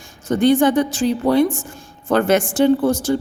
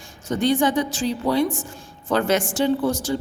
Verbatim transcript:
So these are the three points for western coastal